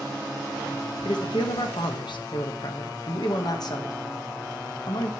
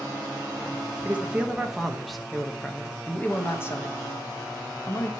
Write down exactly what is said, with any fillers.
It is the field of our fathers, they would have cried. And we were on that side. I'm like,